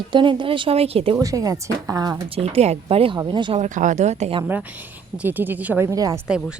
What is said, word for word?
কীর্তনের দ্বারা সবাই খেতে বসে গেছে, আর যেহেতু একবারে হবে না সবার খাওয়া দাওয়া, তাই আমরা জেঠি দিদি সবাই মিলে রাস্তায় বসে